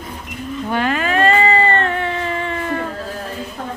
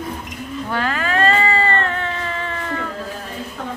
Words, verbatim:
ว้าว